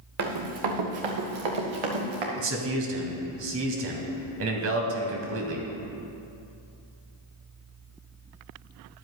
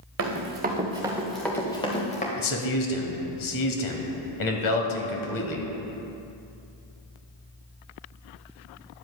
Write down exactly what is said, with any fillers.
It suffused him, seized him, and enveloped him completely.